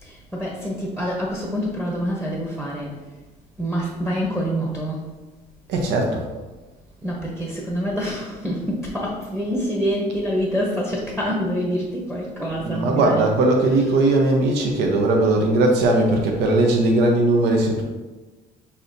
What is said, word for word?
Vabbè, senti, a, a questo punto però la domanda te la devo fare. Ma vai ancora in moto? E certo. No, perché secondo me dopo un tot di incidenti la vita sta cercando di dirti qualcosa. Ma guarda, quello che dico io ai miei amici è che dovrebbero ringraziarmi perché per la legge dei grandi numeri si